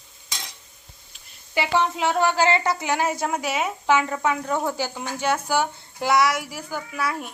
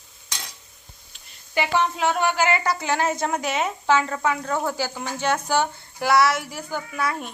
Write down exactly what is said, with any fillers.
ते कॉर्नफ्लॉवर वगैरे टाकलं ना ह्याच्यामध्ये पांढरं पांढरं होते, म्हणजे असं लाल दिसत नाही.